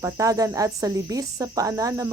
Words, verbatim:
patagan at salibis sa paanan ng